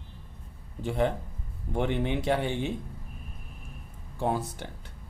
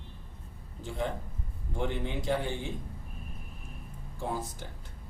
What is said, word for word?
जो है वो रिमेन क्या रहेगी, कांस्टेंट।